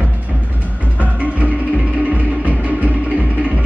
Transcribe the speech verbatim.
(no speech)